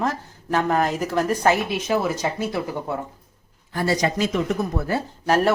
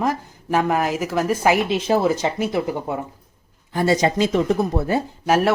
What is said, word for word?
நம்ம இதுக்கு வந்து சைட் டிஷ்ஷாக ஒரு சட்னி தொட்டுக்க போகிறோம். அந்த சட்னி தொட்டுக்கும் போது நல்ல